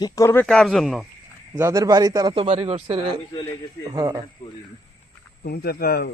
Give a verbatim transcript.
ঠিক করবে কার জন্য? যাদের বাড়ি তারা তো বাড়ি করছে। তুমি তো একটা